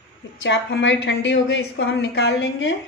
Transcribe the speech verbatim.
चाप हमारी ठंडी हो गई, इसको हम निकाल लेंगे।